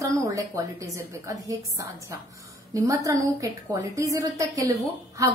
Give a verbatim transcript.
ಹತ್ರನೂ ಒಳ್ಳೆ ಕ್ವಾಲಿಟೀಸ್ ಇರ್ಬೇಕು. ಅದು ಹೇಗೆ ಸಾಧ್ಯ? ನಿಮ್ಮ ಹತ್ರನೂ ಕೆಟ್ಟ ಕ್ವಾಲಿಟೀಸ್ ಇರುತ್ತೆ ಕೆಲವು, ಹಾಗೂ